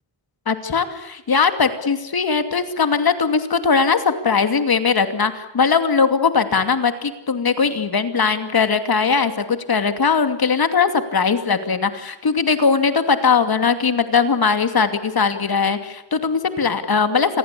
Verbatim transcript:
अच्छा यार, पच्चीसवीं है तो इसका मतलब तुम इसको थोड़ा ना सरप्राइजिंग वे में रखना। मतलब उन लोगों को बताना मत कि तुमने कोई इवेंट प्लान कर रखा है या ऐसा कुछ कर रखा है, और उनके लिए ना थोड़ा सरप्राइज रख लेना। क्योंकि देखो उन्हें तो पता होगा ना कि मतलब हमारी शादी की सालगिरह है, तो तुम इसे प्ला- अ, मतलब